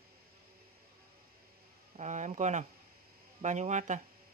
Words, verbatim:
À, em coi nào, bao nhiêu watt ta?